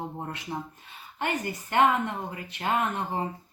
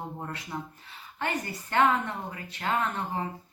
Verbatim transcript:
борошна, а й з вівсяного, гречаного,